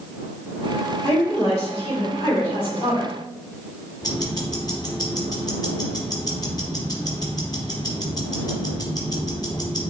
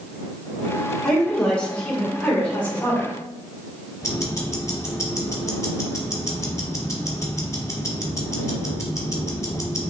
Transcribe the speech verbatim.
I realized that he was a pirate as his father.